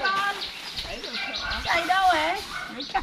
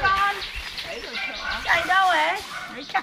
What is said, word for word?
con. Chạy đâu ấy?